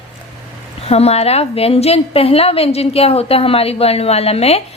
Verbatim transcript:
हमारा व्यंजन, पहला व्यंजन क्या होता है हमारी वर्णमाला में,